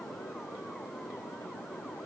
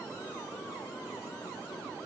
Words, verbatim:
(no speech)